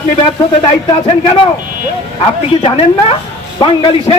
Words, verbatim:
আপনি ব্যর্থতার দায়িত্ব আছেন কেন? আপনি কি জানেন না বাঙালি